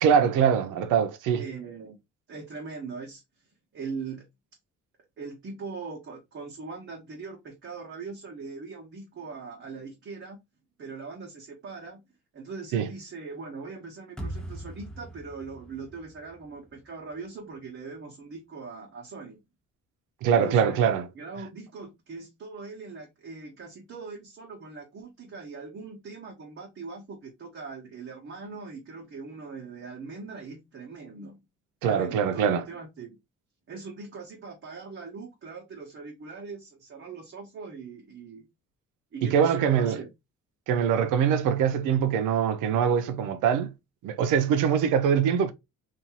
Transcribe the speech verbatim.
Claro, claro, Artaud, sí. Eh, es tremendo, es el, el tipo con, con su banda anterior, Pescado Rabioso, le debía un disco a, a la disquera, pero la banda se separa, entonces él Sí. dice, bueno, voy a empezar mi proyecto solista, pero lo, lo tengo que sacar como Pescado Rabioso porque le debemos un disco a, a Sony. Claro, claro, Entonces claro. graba un disco que es todo él, en la, eh, casi todo él solo con la acústica y algún tema con bate y bajo que toca el, el hermano y creo que uno de, de Almendra y es tremendo. Claro, Tremendo. claro, Todos los claro. temas te- Es un disco así para apagar la luz, clavarte los auriculares, cerrar los ojos y, y, y Y que qué te bueno que lleve a me, placer. que me lo recomiendas porque hace tiempo que no, que no hago eso como tal. Me- O sea, escucho música todo el tiempo,